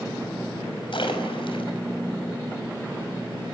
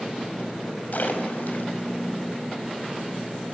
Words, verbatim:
(no speech)